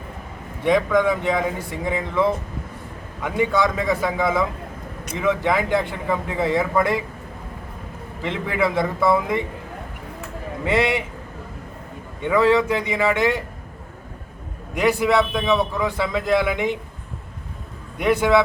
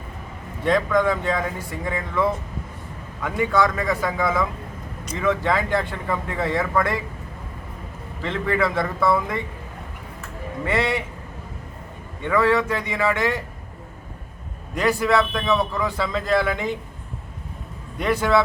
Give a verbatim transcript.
జయప్రదం చేయాలని సింగరేణిలో అన్ని కార్మిక సంఘాలు ఈరోజు జాయింట్ యాక్షన్ కమిటీగా ఏర్పడి పిలిపించడం జరుగుతూ ఉంది. మే ఇరవయో తేదీ నాడే దేశవ్యాప్తంగా ఒక్కరోజు సమ్మె చేయాలని దేశవ్యాప్తంగా